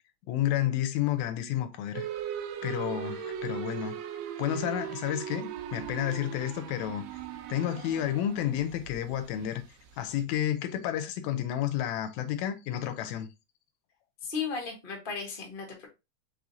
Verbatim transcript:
Un grandísimo, grandísimo poder. Pero, pero bueno. Bueno, Sara, ¿sabes qué? Me apena decirte esto, pero tengo aquí algún pendiente que debo atender. Así que, ¿qué te parece si continuamos la plática en otra ocasión? Sí, vale, me parece, no te preocupes.